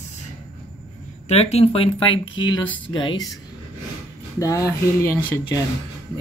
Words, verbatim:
thirteen point five kilos guys. Dahil yan siya dyan.